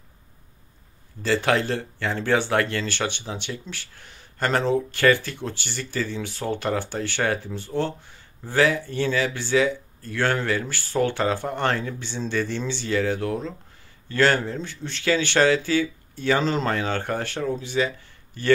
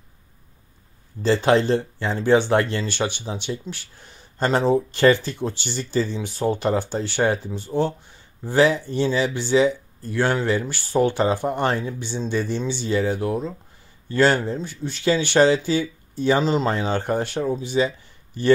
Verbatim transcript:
detaylı, yani biraz daha geniş açıdan çekmiş. Hemen o kertik, o çizik dediğimiz sol tarafta işaretimiz o. Ve yine bize yön vermiş. Sol tarafa aynı bizim dediğimiz yere doğru yön vermiş. Üçgen işareti yanılmayın arkadaşlar. O bize